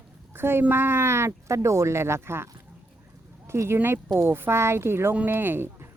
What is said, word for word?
เคยมาตะโดนเลยล่ะค่ะที่อยู่ในโปรไฟล์ที่ลงแน่